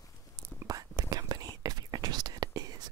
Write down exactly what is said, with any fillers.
But the company, if you're interested, is